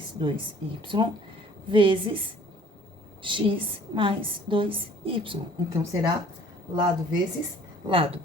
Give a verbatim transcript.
dois y vezes x mais dois y. Então, será lado vezes lado.